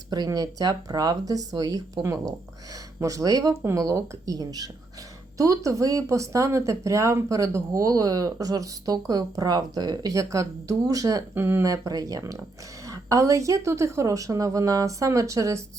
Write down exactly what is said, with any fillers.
сприйняття правди своїх помилок, можливо, помилок інших. Тут ви постанете прямо перед голою жорстокою правдою, яка дуже неприємна. Але є тут і хороша новина. Саме через